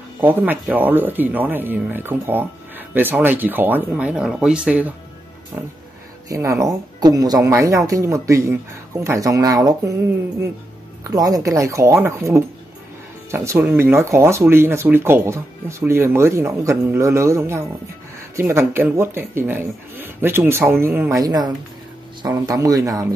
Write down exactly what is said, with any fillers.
có cái mạch đó nữa thì nó lại lại không khó. Về sau này chỉ khó những cái máy là nó có i xê thôi. Đấy. Thế là nó cùng một dòng máy nhau, thế nhưng mà tùy, không phải dòng nào nó cũng cứ nói rằng cái này khó là không đúng. Chẳng mình nói khó Suli là Suli cổ thôi, Suli này mới thì nó cũng gần lớ lớ giống nhau. Chứ mà thằng Kenwood ấy thì lại nói chung sau những máy là sau năm tám mươi là mình